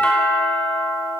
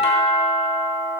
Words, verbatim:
(no speech)